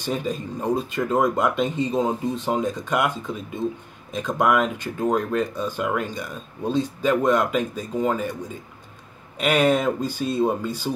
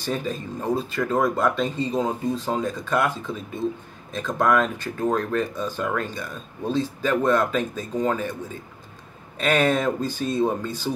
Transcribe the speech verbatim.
sense that he knows Chidori, but I think he's gonna do something that Kakashi couldn't do and combine the Chidori with uh, Sharingan. Well, at least that's where I think they're going at with it. And we see what uh, Mitsuki